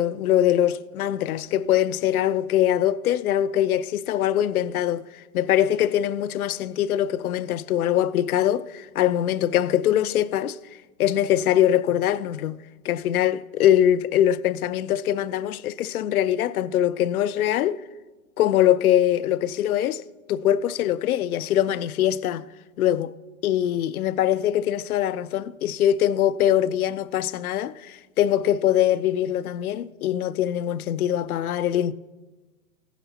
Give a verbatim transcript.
lo de los mantras, que pueden ser algo que adoptes de algo que ya exista o algo inventado. Me parece que tiene mucho más sentido lo que comentas tú, algo aplicado al momento, que aunque tú lo sepas, es necesario recordárnoslo, que al final el, los pensamientos que mandamos es que son realidad, tanto lo que no es real como lo que, lo que sí lo es, tu cuerpo se lo cree y así lo manifiesta luego. Y, y me parece que tienes toda la razón, y si hoy tengo peor día no pasa nada, tengo que poder vivirlo también y no tiene ningún sentido apagar el